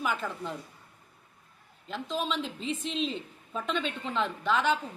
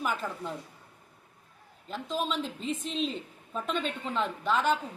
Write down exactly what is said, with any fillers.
మాట్లాడుతున్నారు. ఎంతోమంది బీసీల్ని పొట్టన పెట్టుకున్నారు. దాదాపు